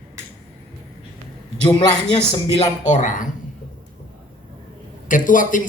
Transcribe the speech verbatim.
Jumlahnya sembilan orang. Ketua tim